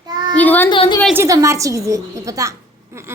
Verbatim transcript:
இது வந்து வந்து வெளிச்சத்தை மறைச்சிக்குது இப்போ தான்.